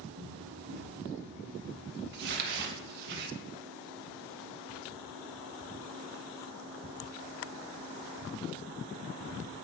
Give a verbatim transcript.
(no speech)